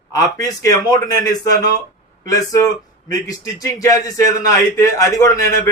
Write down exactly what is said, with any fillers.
ఆ పీస్ కి అమౌంట్ నేను ఇస్తాను, ప్లస్ మీకు స్టిచ్చింగ్ ఛార్జెస్ ఏదైనా అయితే అది కూడా నేనే